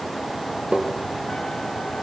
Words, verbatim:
(no speech)